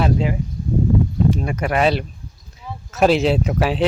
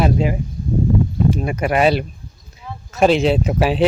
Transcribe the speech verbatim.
દેવાય નકર હાલું ખરી જાય તો કાંઈ